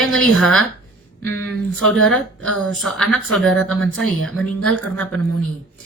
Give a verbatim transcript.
Saya ngelihat hmm, saudara, uh, so, anak saudara teman saya meninggal karena pneumonia.